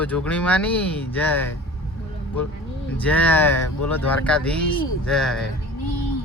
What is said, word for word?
જોગણી માની જય, જય બોલો દ્વારકાધીશ જય.